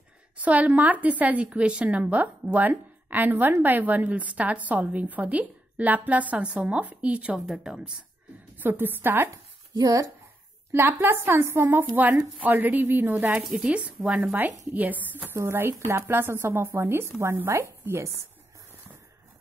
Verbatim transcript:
So I'll mark this as equation number one, and one by one we'll start solving for the Laplace transform of each of the terms. So to start, here Laplace transform of one, already we know that it is one by s. So write Laplace transform of one is one by s.